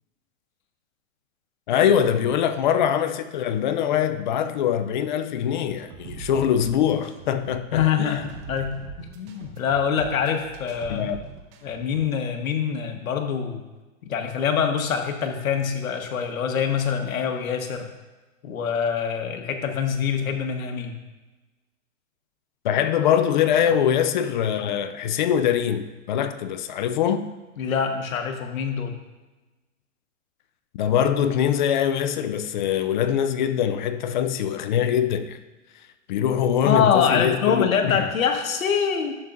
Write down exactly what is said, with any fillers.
ايوه، ده بيقول لك مره عمل ست غلبانه واحد بعت له أربعين ألف جنيه، يعني شغل اسبوع. أيوة. لا اقول لك، عارف آه، مين مين برضو؟ يعني خلينا بقى نبص على الحته الفانسي بقى شويه، اللي هو زي مثلا آية وياسر. والحته الفانسي دي بتحب منها مين؟ بحب برضو غير آية وياسر آه، حسين ودارين ملكت، بس عارفهم. لا مش عارفهم، مين دول؟ ده برضو اتنين زي آية وياسر، بس آه، ولاد ناس جدا وحتة فانسي وأغنياء جدا يعني. بيروحوا مول اه، الكوفي ديت عرفتهم، كله. اللي هي بتاعت يا حسين.